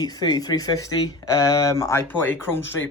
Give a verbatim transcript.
thirty-three fifty. Um, I put a Chrome Straight